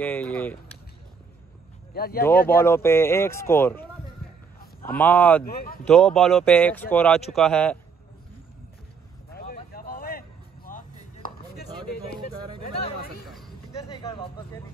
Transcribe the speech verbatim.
ये दो बॉलों पे एक स्कोर, हमाद दो बॉलों पे एक स्कोर आ चुका है।